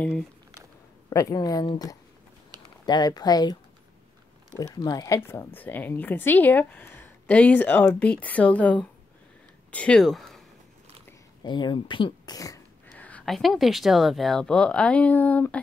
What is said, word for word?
and recommend that I play with my headphones. And you can see here, these are Beat Solo two, and they're in pink. I think they're still available. I um I